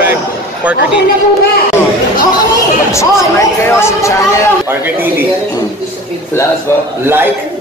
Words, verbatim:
Parker T V. Subscribe kayo sa channel Parker T V. Plus, like,